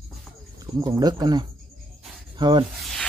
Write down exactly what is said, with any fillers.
cũng còn đất anh em hơn.